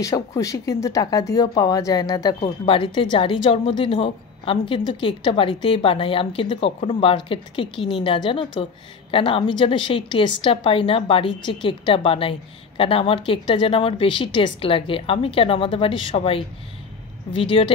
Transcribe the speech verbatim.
এসব খুশি কিন্তু টাকা দিয়েও পাওয়া যায় না। দেখো, বাড়িতে যারই জন্মদিন হোক, আমি কিন্তু কেকটা বাড়িতেই বানাই। আমি কিন্তু কখনো মার্কেট থেকে কিনি না, জানো তো, কেন আমি যেন সেই টেস্টটা পাই না বাড়ির যে কেকটা বানাই। কেন আমার কেকটা যেন আমার বেশি টেস্ট লাগে। আমি কেন, আমাদের বাড়ির সবাই। ভিডিওটা